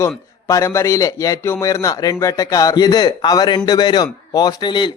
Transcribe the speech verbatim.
പരമ്പരയിലെ ഏറ്റവും ഉയർന്ന റൺ വേട്ടക്കാർ. ഇത് അവർ രണ്ടുപേരും ഓസ്ട്രേലിയയിൽ